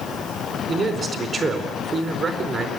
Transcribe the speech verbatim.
We knew this to be true, for you have recognized